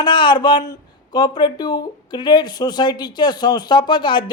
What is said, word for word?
urban cooperative credit सोसायटीचे संस्थापक अध्यक्ष